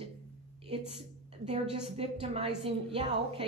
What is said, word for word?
it's, they're just victimizing, yeah, okay.